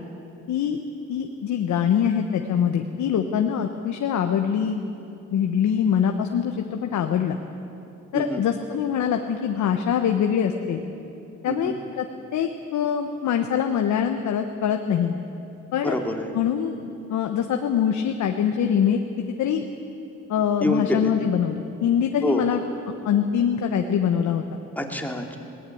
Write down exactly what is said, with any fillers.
ती ती जी गाणी आहेत त्याच्यामध्ये, ती लोकांना अतिशय आवडली, भिडली, मनापासून तो चित्रपट आवडला. तर हं, हं. जसं तुम्ही म्हणालात ना, की भाषा वेगवेगळी असते. त्यामुळे प्रत्येक अ, माणसाला मल्याळम कळत कळत नाही. पण बरोबर आहे. म्हणून अ, जसं आता मुळशी पॅटर्नचे रिमेक कितीतरी अ, येऊन गेलेत. भाषांमध्ये बनवले. हिंदीतही हो. मला वाटतं अ, अंतिम का काहीतरी बनवला होता. अच्छा, अच्छा.